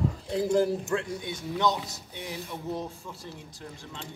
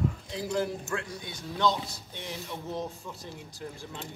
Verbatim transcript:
England, Britain is not in a war footing in terms of manufacturing.